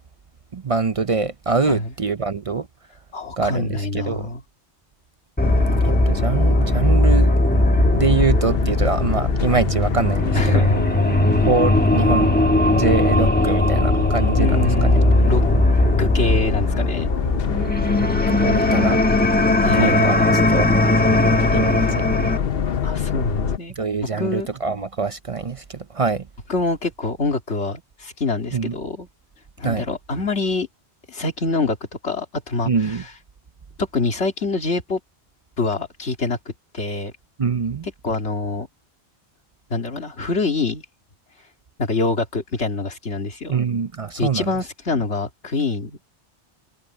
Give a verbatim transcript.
バンドで、アウはい。ーっていうバンドあ、わがあるんでかんないすけど、な。えっと、ジャン、ジャンルで言うとっていうと、あんまいまいちわかんないんですけど、こう、日本 J ロックみたいな感じなんですかね。ロック系なんですかね。歌が入るかはちょっといまいちあ、そうなんですね。どういうジャンル僕、とかはあんま詳しくないんですけど。はい。僕も結構音楽は好きなんですけうん。ど、なんはい。だろう、あんまり最近の音楽とか、あとまあ、うん。特に最近の J-ジェイポップ は聞いてなくって、うん。結構あの、なんだろうな、古い、なんか洋楽みたいなのが好きなんですよ。うん。あ、で、一番好そうなんです。きなのがクイーン